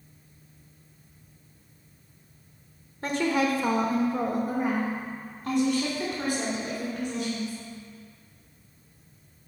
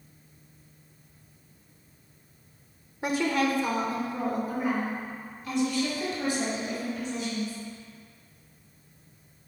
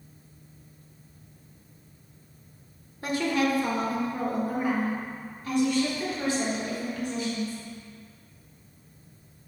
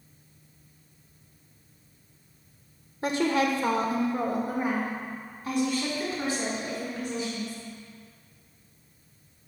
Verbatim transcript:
Let your head fall and roll around as you shift the torso to different positions.